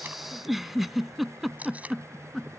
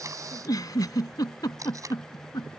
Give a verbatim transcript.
(no speech)